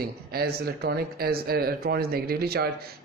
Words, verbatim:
as electronic as uh, electron is negatively charged,